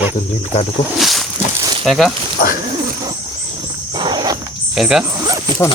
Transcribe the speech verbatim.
Ito yung delikado ko. Kaya ka? Kaya ka? Ito na.